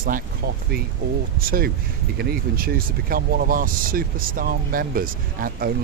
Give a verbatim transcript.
snack, coffee or two. You can even choose to become one of our superstar members at only